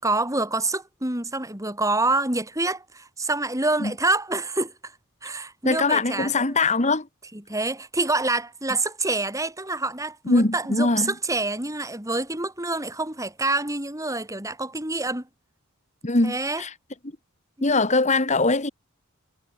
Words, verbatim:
có vừa có sức, ừ, xong lại vừa có nhiệt huyết, xong lại lương Ừ. lại thấp. Rồi Lương các phải bạn ấy cũng trả sáng tạo nữa. thì thế thì gọi là là sức trẻ ở đây, tức là họ đã Ừ, muốn tận đúng dụng rồi. sức trẻ nhưng lại với cái mức lương lại không phải cao như những người kiểu đã có kinh nghiệm. Ừ. Thế Như ở cơ quan cậu ấy thì